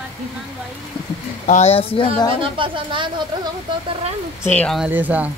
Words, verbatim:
Ah, ya sí, anda. No pasa nada, nosotros somos todoterrenos. Sí, van, Elisa.